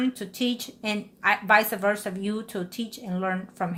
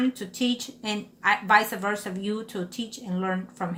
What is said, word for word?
to teach, and vice versa, you to teach and learn from him.